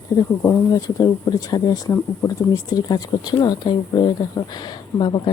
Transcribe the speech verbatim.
দেখো গরম লাগছে তাই উপরে ছাদে আসলাম। উপরে তো মিস্ত্রি কাজ করছিল, তাই উপরে দেখো বাবা কাজ